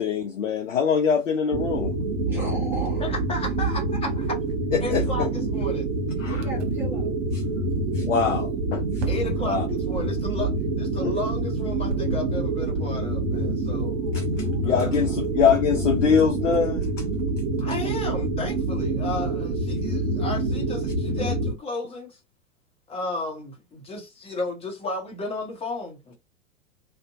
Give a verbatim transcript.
things, man. How long y'all been in the room? Eight o'clock this morning. We got a pillow. Wow. Eight o'clock wow. this morning. This the lo- this the longest room I think I've ever been a part of, man. So y'all getting some y'all getting some deals done? I am, thankfully. Uh, she R C just she's had two closings. Um, just you know, just while we've been on the phone.